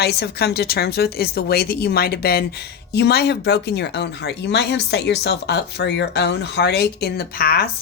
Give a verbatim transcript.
guys have come to terms with is the way that you might have been, you might have broken your own heart. You might have set yourself up for your own heartache in the past.